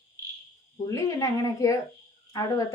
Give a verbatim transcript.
പുള്ളി പിന്നെ അങ്ങനെയൊക്കെ അവിടെ